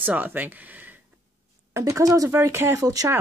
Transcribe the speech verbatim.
sort of thing. And because I was a very careful child,